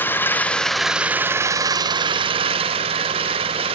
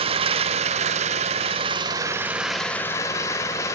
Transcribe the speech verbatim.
(no speech)